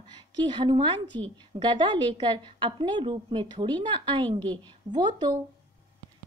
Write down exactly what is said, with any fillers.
कि हनुमान जी गदा लेकर अपने रूप में थोड़ी ना आएंगे, वो तो